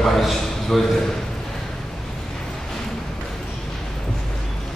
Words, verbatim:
Izvolite.